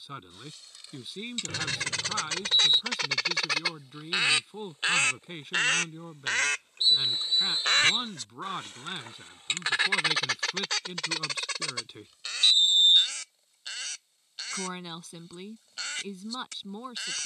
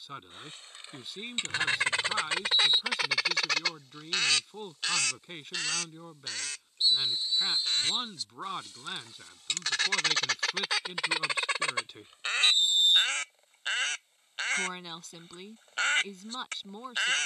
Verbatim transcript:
Suddenly, you seem to have surprised the personages of your dream in full convocation round your bed, and catch one broad glance at them before they can flit into obscurity. Coronel simply is much more surprised.